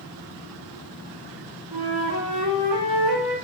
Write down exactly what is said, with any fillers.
(no speech)